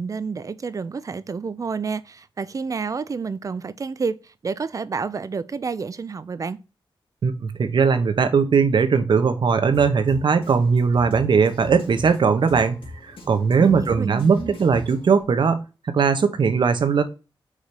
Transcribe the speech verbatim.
Nên để cho rừng có thể tự phục hồi nè, và khi nào á thì mình cần phải can thiệp để có thể bảo vệ được cái đa dạng sinh học vậy bạn? Ừm, thiệt ra là người ta ưu tiên để rừng tự phục hồi ở nơi hệ sinh thái còn nhiều loài bản địa và ít bị xáo trộn đó bạn. Còn nếu Mình mà hiểu rừng rồi đã nha. mất các cái loài chủ chốt rồi đó, hoặc là xuất hiện loài xâm lâm